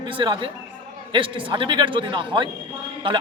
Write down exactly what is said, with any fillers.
বিশের আগে ST certificate যদি না হয় তাহলে